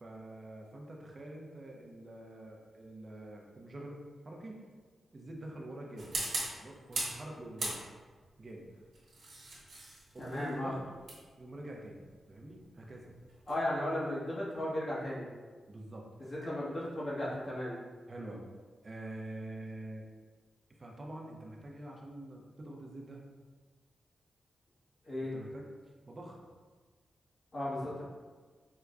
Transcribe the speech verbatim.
ف... فانت تخيل انت ال... ال... المشغل الحركي الزيت دخل وراه جامد، حرك لقدام جامد تمام اه يقوم راجع تاني، فاهمني؟ هكذا اه يعني هو لما يتضغط هو بيرجع تاني بالظبط، الزيت لما بيتضغط هو بيرجع تاني تمام. حلو قوي. آه... فطبعا انت محتاج ايه عشان تضغط الزيت ده؟ ايه؟ انت محتاج مضخ اه بالظبط